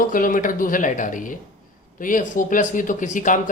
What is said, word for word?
दो किलोमीटर दूर से लाइट आ रही है, तो ये फोर प्लस भी तो किसी काम का